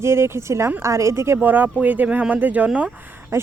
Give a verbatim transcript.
যে রেখেছিলাম। আর এদিকে বড় আপু এই যে মেহমানদের জন্য